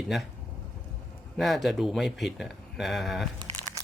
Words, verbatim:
นะน่าจะดูไม่ผิดนะนะฮะ